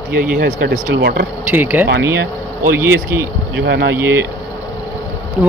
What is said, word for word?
ये ये है इसका डिस्टिल वाटर, ठीक है, पानी है, और ये इसकी जो है ना ये